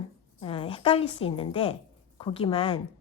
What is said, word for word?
어, 헷갈릴 수 있는데 거기만